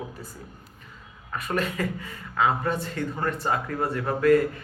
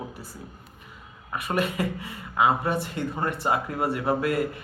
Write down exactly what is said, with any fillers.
করতেছি। আসলে আমরা যে ধরনের চাকরি বা যেভাবে